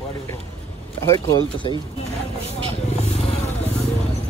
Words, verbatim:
खोल तो सही।